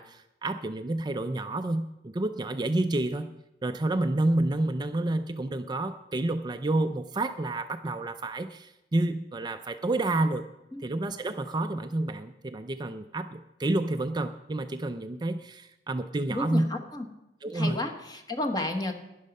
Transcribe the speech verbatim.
áp dụng những cái thay đổi nhỏ thôi, những cái bước nhỏ dễ duy trì thôi, rồi sau đó mình nâng, mình nâng, mình nâng nó lên chứ cũng đừng có kỷ luật là vô một phát là bắt đầu là phải như, gọi là, phải tối đa được, Ừm. thì lúc đó sẽ rất là khó cho bản thân bạn. Thì bạn chỉ cần áp dụng kỷ luật thì vẫn cần, nhưng mà chỉ cần những cái, à, mục tiêu nhỏ Bước thôi. nhỏ, đúng hông? Đúng Hay rồi. quá, cảm ơn bạn nhờ